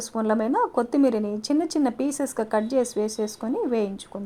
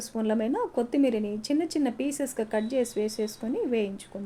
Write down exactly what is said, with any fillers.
స్పూన్ల మీద కొత్తిమీరని చిన్న చిన్న పీసెస్గా కట్ చేసి వేసేసుకొని వేయించుకుందాం.